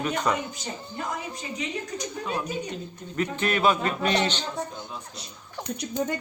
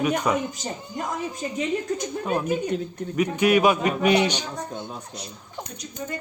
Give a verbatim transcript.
Lütfen. Ne ayıp şey. Ne ayıp şey. Geliyor küçük bebek tamam, geliyor. Bitti bitti bitti. Bitti bak bitmiş. Az kaldı az kaldı. Küçük bebek